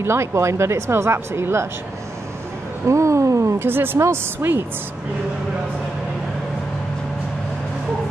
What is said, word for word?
I like wine, but it smells absolutely lush. Mmm, because it smells sweet.